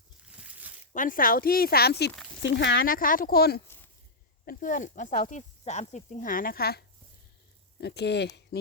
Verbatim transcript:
วันเสาร์ที่สามสิบสิงหานะคะทุกคนเพื่อนๆวันเสาร์ที่สามสิบสิงหานะคะโอเค